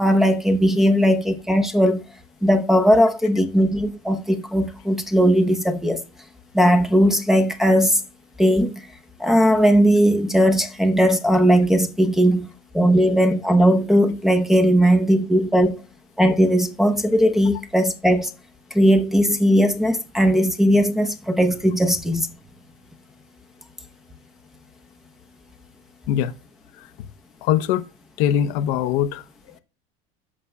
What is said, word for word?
or like a behave like a casual, the power of the dignity of the courthood slowly disappears. That rules like us staying uh, when the judge enters or like a speaking only when allowed to like a remind the people and the responsibility respects create the seriousness and the seriousness protects the justice. Yeah. Also telling about